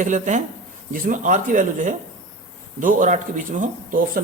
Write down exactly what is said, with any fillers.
देख लेते हैं जिसमें आर की वैल्यू जो है दो और आठ के बीच में हो, तो ऑप्शन